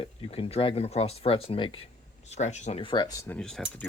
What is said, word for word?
You can drag them across the frets and make scratches on your frets, and then you just have to do